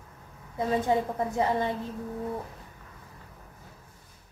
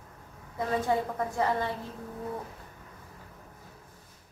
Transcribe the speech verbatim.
dan mencari pekerjaan lagi, Bu.